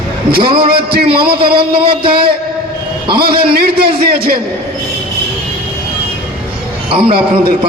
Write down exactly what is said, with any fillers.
জননেত্রী মমতা বন্দ্যোপাধ্যায় আমাদের নির্দেশ দিয়েছেন, আমরা আপনাদের